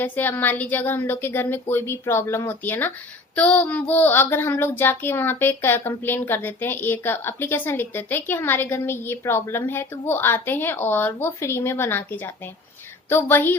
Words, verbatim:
जैसे अब मान लीजिए अगर हम लोग के घर में कोई भी प्रॉब्लम होती है ना, तो वो अगर हम लोग जाके वहाँ पे कंप्लेन कर देते हैं, एक एप्लीकेशन लिख देते हैं कि हमारे घर में ये प्रॉब्लम है, तो वो आते हैं और वो फ्री में बना के जाते हैं। तो वही